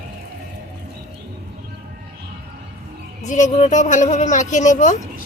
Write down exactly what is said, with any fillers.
জিরে গুঁড়োটাও ভালোভাবে মাখিয়ে নেব।